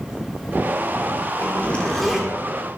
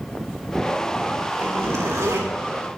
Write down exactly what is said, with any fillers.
(no speech)